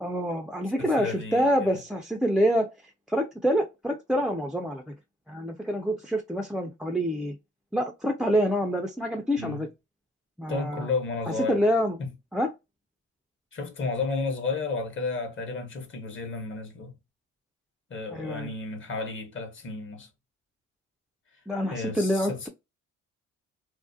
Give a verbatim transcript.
آه، على فكرة السلسلة دي شُفتها جامد. بس حسّيت اللي هي اتفرّجت تقريبًا اتفرّجت تقريبًا على معظمها على فكرة، يعني أنا فاكر أنا كنت شُفت مثلًا حوالي لأ، اتفرّجت عليها نوعًا ما، بس ما عجبتنيش على إمم. فكرة، شُفتهم ما كلّهم وأنا حسّيت اللي صغير. هي ها؟ شُفت معظمهم وأنا صغير وبعد كده تقريبًا شُفت الجزئين لمّا نزلوا، آآ أيوه، أيوه. يعني من حوالي ثلاث سنين مثلًا. لأ، أنا هي حسّيت اللي هي أكت السلس